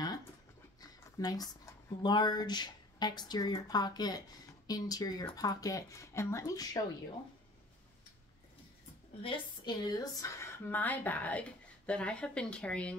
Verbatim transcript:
Nice large exterior pocket, interior pocket. And let me show you. This is my bag that I have been carrying